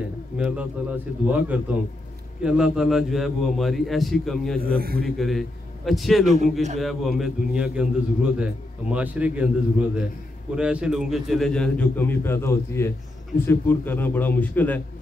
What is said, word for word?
मैं अल्लाह ताला से दुआ करता हूँ कि अल्लाह ताला जो है वो हमारी ऐसी कमियाँ जो है पूरी करे। अच्छे लोगों की जो है वो हमें दुनिया के अंदर ज़रूरत है, माशरे के अंदर ज़रूरत है, और ऐसे लोगों के चले जाने जो कमी पैदा होती है उसे पूरा करना बड़ा मुश्किल है।